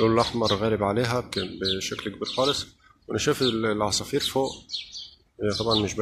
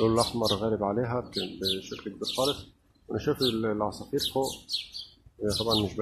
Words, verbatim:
اللون الأحمر غالب عليها بشكل كبير خالص. وأنا شايف العصافير فوق طبعا مش